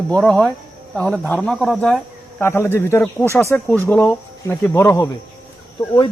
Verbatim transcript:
বড় হয় তাহলে ধারণা করা যায় কাঁঠালের যে ভিতরে কোষ আছে কোষগুলো নাকি বড় হবে। তো ওই